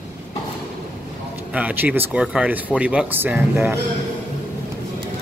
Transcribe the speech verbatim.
Uh, cheapest scorecard is forty bucks, and uh,